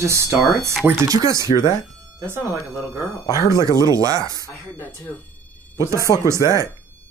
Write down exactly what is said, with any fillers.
just starts? Wait, did you guys hear that? That sounded like a little girl. I heard like a little laugh. I heard that too. What was the fuck was that?